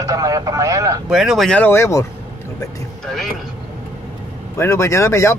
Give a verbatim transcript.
Hasta mañana. Bueno, mañana lo vemos. Bueno, mañana me llama.